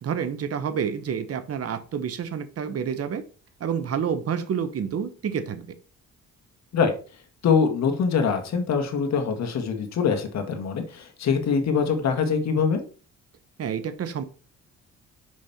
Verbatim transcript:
ধরেন যেটা হবে যে এতে আপনার আত্মবিশ্বাস অনেকটা বেড়ে যাবে এবং ভালো অভ্যাসগুলোও কিন্তু টিকে থাকবে। রাইট। তো নতুন যারা আছেন তারা শুরুতে হতাশা যদি চলে আসে তাদের মনে, সেক্ষেত্রে ইতিবাচক রাখা যায় কিভাবে? হ্যাঁ, এটা একটা সম